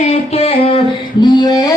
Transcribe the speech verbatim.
के लिए